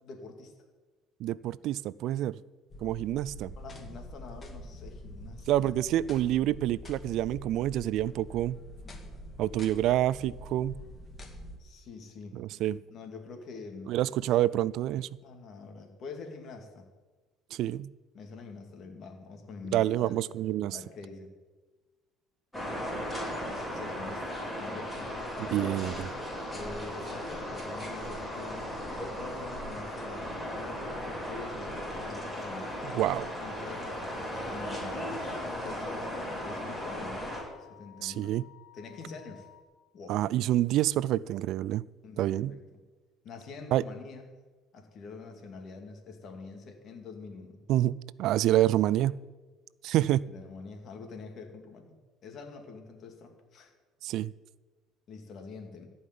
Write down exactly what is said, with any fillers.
deportista. Deportista, puede ser, como gimnasta. Para gimnasta, nadador, no sé, Claro, gimnasta. porque es que un libro y película que se llamen como ella sería un poco autobiográfico, Sí, sí. no sé. No, yo creo que Hubiera escuchado de pronto de eso. ah, nadadora. Puede ser gimnasta. Sí, Me suena gimnasta. le- va, vamos con gimnasta, dale, a ver, vamos con a ver gimnasta. qué dice. Sí, gimnasta. Vale. Bien. Eh, Shakira protagonizó una, protagonizó una escena en la que se desnuda ante Wow. cientos de admiradores. Eso es muy joven, setenta y nueve. Sí. Tenía quince años. Wow. Ah, hizo un diez perfecto, increíble. Un Está diez bien. perfecto. Nacida en Ay, Rumanía, adquirió la nacionalidad nes- estadounidense en dos mil uno. ujú. Ah, sí, era de Rumanía. De Rumanía, algo tenía que ver con Rumanía. Esa era una pregunta entonces trampa. Sí. Listo, la siguiente.